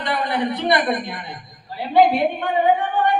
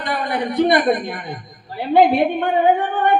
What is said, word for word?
જુનાગઢ ની આણે પણ એમને ભેદી મારે રજા ન હોય